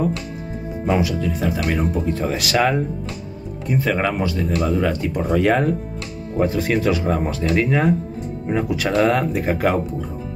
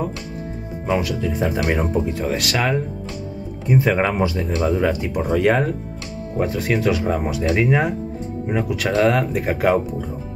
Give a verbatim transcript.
Vamos a utilizar también un poquito de sal, quince gramos de levadura tipo Royal, cuatrocientos gramos de harina y una cucharada de cacao puro.